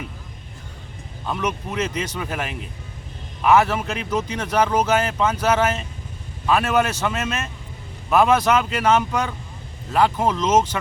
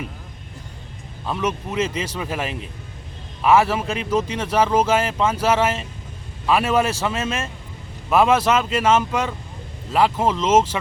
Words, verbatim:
हम लोग पूरे देश में फैलाएंगे। आज हम करीब दो तीन हज़ार लोग आए, पाँच हज़ार आए। आने वाले समय में बाबा साहब के नाम पर लाखों लोग